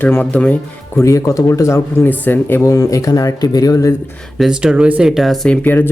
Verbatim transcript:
এর মাধ্যমে ঘুরিয়ে কত ভোল্টেজ আউটপুট নিচ্ছেন এবং এখানে আরেকটি ভেরিয়েবল রেজিস্টার রয়েছে, এটা আছে এম্পিয়ারের